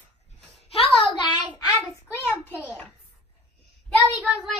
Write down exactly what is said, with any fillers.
Hello guys, I'm a Square Pants. Now he goes like